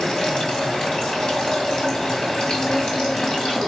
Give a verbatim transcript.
(no speech)